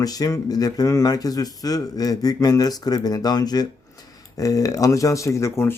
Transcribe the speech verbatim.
Konuşayım. Depremin merkez üssü Büyük Menderes Kırabi'ni. Daha önce e, anlayacağınız şekilde konuşuyorum.